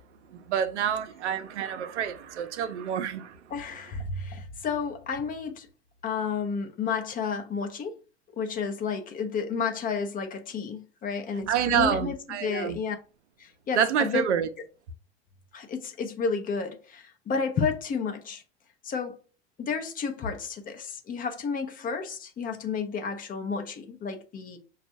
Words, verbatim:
But now I'm kind of afraid. So tell me more. So I made um, matcha mochi, which is like the matcha is like a tea, right? And it's I green and know, it's a I bit, know. yeah, yeah, That's it's my a bit, favorite. it's it's really good. But I put too much. So there's two parts to this. You have to make first, you have to make the actual mochi, like the